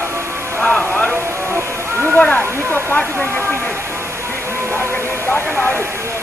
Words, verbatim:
నువ్వు కూడా నీతో పాటు మేము చెప్పింది